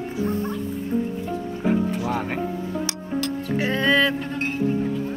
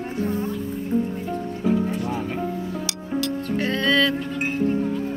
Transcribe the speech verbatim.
ว่างไหม